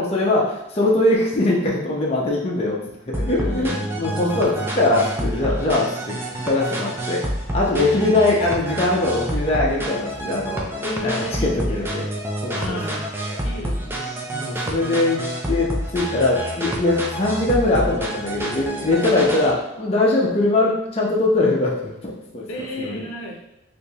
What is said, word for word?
それはそのトレーニングしていっかい飛んでまた行くんだよって言ってそしたら着くからってじゃあじゃあって探してもらってあとお昼代あの時間のお昼代あげるからってあのチケット入れてそれで行って着いたらさんじかんぐらい後だったんだけど寝たらいたら大丈夫車ちゃんと取ったらよかったって。